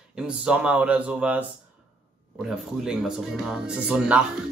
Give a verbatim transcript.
im Sommer oder sowas. Oder Frühling, was auch immer. Es ist so Nacht.